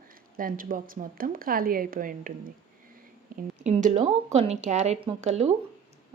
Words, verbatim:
Lunch box మొత్తం ఖాళీ అయిపోయి ఉంటుంది. ఇందులో కొన్ని క్యారెట్ ముక్కలు,